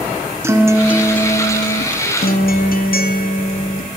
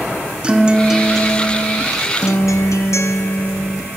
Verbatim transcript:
(no speech)